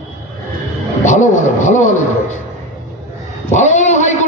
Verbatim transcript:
ভালো ভালো ভালো ভালো ভালো ভালো